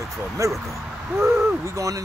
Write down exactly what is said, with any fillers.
For a miracle. Woo, we going in